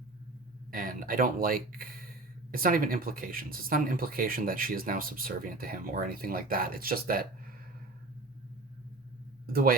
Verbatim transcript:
And I don't like... It's not even implications. It's not an implication that she is now subservient to him or anything like that. It's just that the way